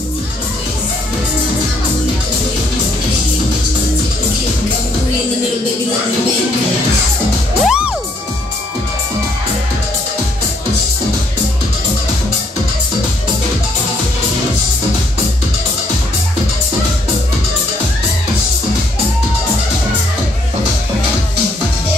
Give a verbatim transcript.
(no speech)